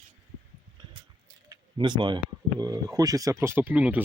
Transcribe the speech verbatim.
Не знаю. Хочеться просто плюнути